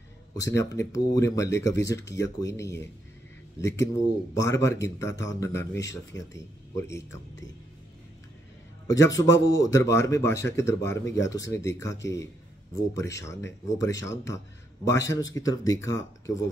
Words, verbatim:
उसने अपने पूरे महल्ले का विज़िट किया, कोई नहीं है, लेकिन वो बार बार गिनता था और निन्यानवे अशरफियाँ थी और एक कम थी। और जब सुबह वो दरबार में, बादशाह के दरबार में गया तो उसने देखा कि वो परेशान है, वो परेशान था। बादशाह ने उसकी तरफ देखा कि वो